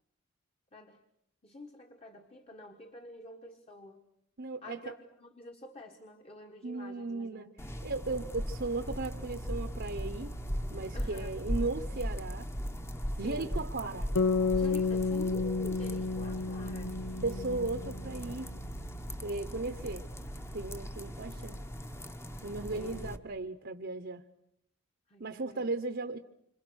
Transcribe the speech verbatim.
Praia da... Gente, será que é Praia da Pipa? Não, Pipa é em João Pessoa. Não, ah, é que... mas eu sou péssima. Eu lembro de imagens. Menina, mas... eu, eu, eu sou louca pra conhecer uma praia aí, mas que é no Ceará. Jericoacoara. Jericoacoara. Eu sou louca pra ir é, conhecer. Tenho um paixão. Vou me organizar pra ir, pra viajar. Ai, mas Fortaleza eu já,